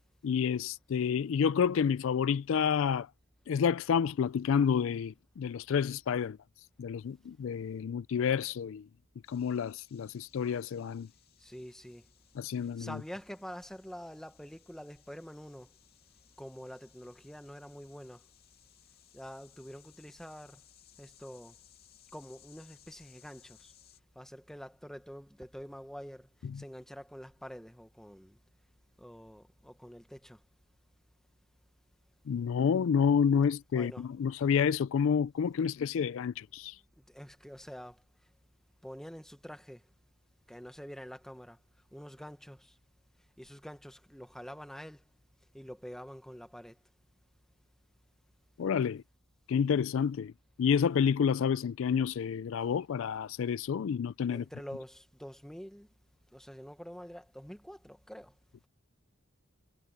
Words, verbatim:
Y este, y yo creo que mi favorita es la que estábamos platicando de, de los tres Spider-Mans, de los, del multiverso y, y cómo las, las historias se van Sí, sí. haciendo en el... ¿Sabías que para hacer la, la película de Spider-Man uno, como la tecnología no era muy buena, ya tuvieron que utilizar esto como unas especies de ganchos para hacer que el actor de, to de Tobey Maguire se enganchara con las paredes o con, o, o con el techo? No, no, no, este, Bueno, no, no sabía eso. ¿Cómo, cómo que una especie de ganchos? es que, o sea, ponían en su traje, que no se viera en la cámara, unos ganchos, y esos ganchos lo jalaban a él y lo pegaban con la pared. Órale, qué interesante. ¿Y esa película sabes en qué año se grabó para hacer eso y no tener Entre efectos? los dos mil, o sea, si no me acuerdo mal, era dos mil cuatro, creo.